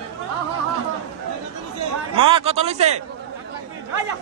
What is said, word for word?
মা কত লইছে?